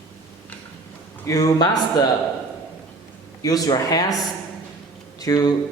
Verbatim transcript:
You must use your hands to